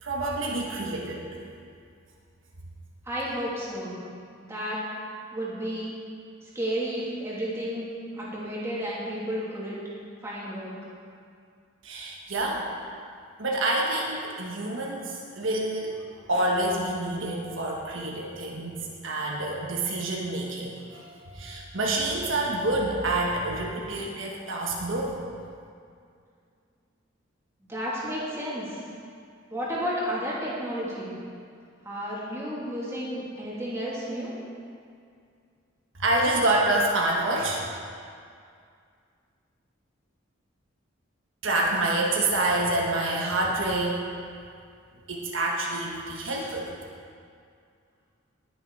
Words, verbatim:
Probably recreated. I hope so. That would be scary if everything automated and people couldn't find work. Yeah, but I think humans will always be needed for creative things and uh, decision making. Machines are good at repetitive tasks though. That makes sense. What about other technology? Are you using anything else new? I just got a smartwatch, track my exercise and my heart rate. It's actually pretty helpful.